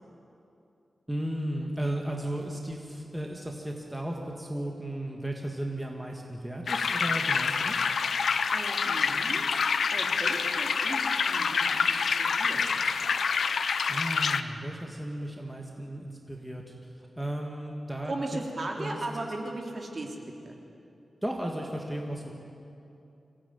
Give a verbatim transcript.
Hm, äh, also ist die F äh, ist das jetzt darauf bezogen, welcher Sinn mir am meisten wert ist, oder wie meinst du das? Ähm, äh, welcher Sinn dich am meisten inspiriert? Hm, welcher Sinn mich am meisten inspiriert? Ähm, da Komische gibt Frage, es aber wenn du mich verstehst, bitte. doch, also ich verstehe, was du